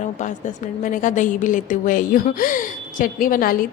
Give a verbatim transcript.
पाँच दस मिनट। मैंने कहा दही भी लेते हुए आई हूँ। चटनी बना ली